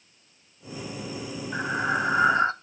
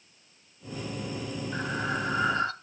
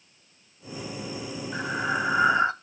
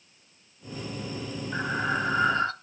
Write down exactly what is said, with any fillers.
(no speech)